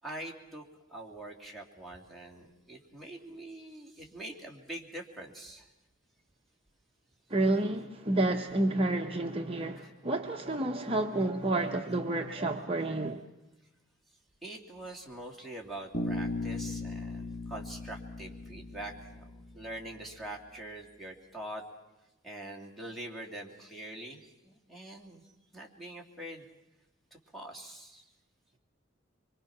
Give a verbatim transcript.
I took a workshop once and it made me it made a big difference. Really? That's encouraging to hear. What was the most helpful part of the workshop for you? It was mostly about practice and constructive feedback, you know, learning the structures of your thought and deliver them clearly and not being afraid to pause.